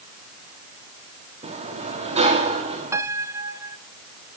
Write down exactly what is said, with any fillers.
(no speech)